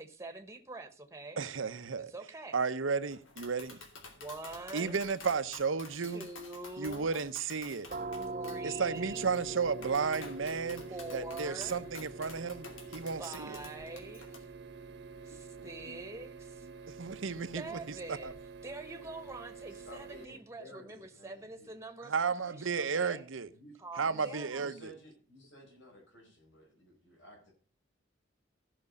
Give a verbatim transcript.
Take seven deep breaths, okay? It's okay. All right, you ready? You ready? One. Even if I showed you, two, you wouldn't see it. Three, it's like me trying to show a blind man four, that there's something in front of him. He won't five, see it. Six. What do you mean? Seven. Please stop. There you go, Ron. Take seven deep breaths. Remember, seven is the number of How am I being arrogant? How am I being arrogant? You said you're not a Christian, but you, you're acting.